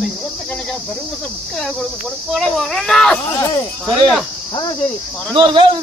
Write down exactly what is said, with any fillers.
சரி